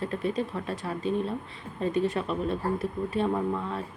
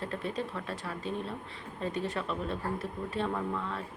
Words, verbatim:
এটা পেতে ঘরটা ঝাড় দিয়ে নিলাম। আর এদিকে সকালবেলা ঘুম থেকে উঠে আমার মা